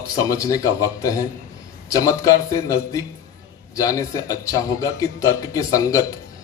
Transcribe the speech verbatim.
समझने का वक्त है। चमत्कार से नजदीक जाने से अच्छा होगा कि तर्क के संगत